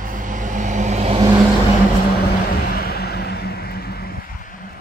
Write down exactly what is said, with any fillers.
(no speech)